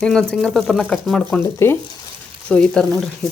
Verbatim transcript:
ಹಿಂಗೊಂದು single ಪೇಪರ್ನ cut ಮಾಡ್ಕೊಂಡೈತಿ. So ಈ ಥರ ನೋಡಿರಿ.